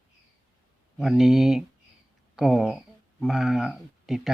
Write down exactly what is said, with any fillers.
วันนี้ก็มาติดตาม